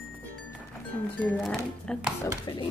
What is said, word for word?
And do that. That's so pretty.